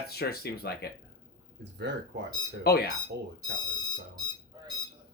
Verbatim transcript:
Sure seems like it. It's very quiet too. Oh yeah. Holy cow, it's silent.